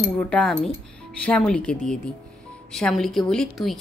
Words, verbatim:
মুড়োটা আমি শ্যামলীকে দিয়ে দিই। শ্যামলীকে বলি তুই